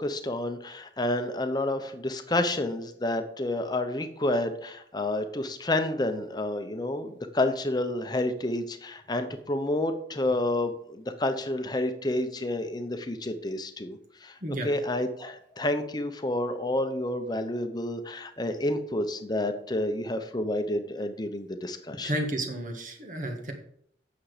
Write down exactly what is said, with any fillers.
focused on, and a lot of discussions that uh, are required uh, to strengthen, uh, you know, the cultural heritage and to promote uh, the cultural heritage uh, in the future days too. Yeah. Okay, I th- thank you for all your valuable uh, inputs that uh, you have provided uh, during the discussion. Thank you so much. Uh,